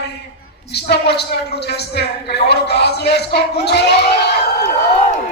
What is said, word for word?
ఇష్టం వచ్చినట్లు చేస్తే ఇంకా ఎవరు గాజులు వేసుకొని కూర్చో